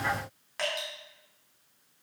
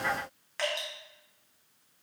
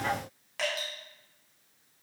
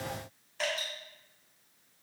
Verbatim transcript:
(no speech)